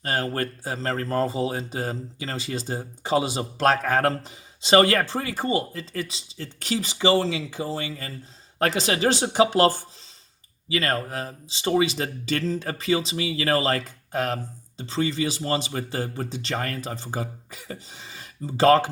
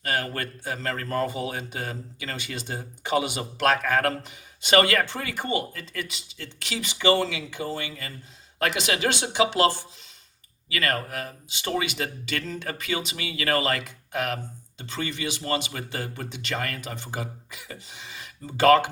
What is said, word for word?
uh, with uh, Mary Marvel, and um, you know, she has the colors of Black Adam. So yeah, pretty cool. It it's it keeps going and going, and like I said, there's a couple of you know uh, stories that didn't appeal to me. You know, like um, the previous ones with the with the giant. I forgot Gog